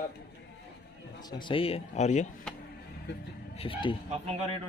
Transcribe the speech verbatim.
अच्छा सही है। और ये फिफ्टी? आप लोगों का रेट